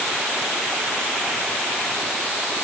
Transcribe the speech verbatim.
(no speech)